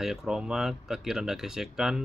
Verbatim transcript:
cahaya chroma, kaki rendah gesekan,